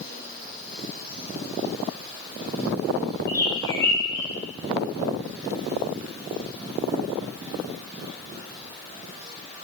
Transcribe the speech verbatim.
(no speech)